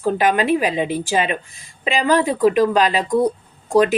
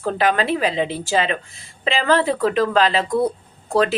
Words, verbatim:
కుంటామని వెల్లడించారు. ప్రమాద కుటుంబాలకు కోటి